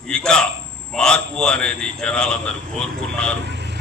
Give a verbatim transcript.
ఇక మార్పు అనేది జనాలందరూ కోరుకున్నారు.